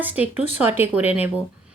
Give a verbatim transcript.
Just একটু saute করে নেব।